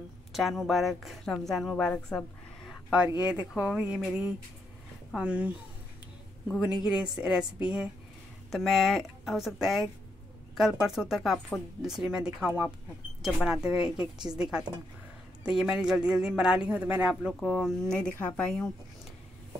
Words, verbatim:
चांद मुबारक, रमज़ान मुबारक सब। और ये देखो ये मेरी घुगनी की रेस, रेसिपी है। तो मैं हो सकता है कल परसों तक आपको दूसरी मैं दिखाऊँ, आपको जब बनाते हुए एक एक चीज़ दिखाती हूँ। तो ये मैंने जल्दी जल्दी बना ली हूँ तो मैंने आप लोग को नहीं दिखा पाई हूँ।